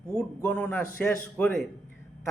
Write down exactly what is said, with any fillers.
put গণনা শেষ করে